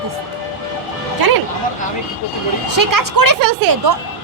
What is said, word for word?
জানেন সেই কাজ করে ফেলছে।